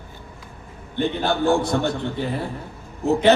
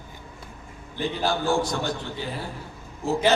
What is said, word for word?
लेकिन अब लोग समझ चुके हैं वो क्या